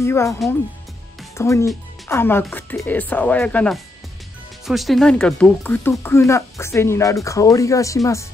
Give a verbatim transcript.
実は本当に甘くて爽やかな、そして何か独特な癖になる香りがします。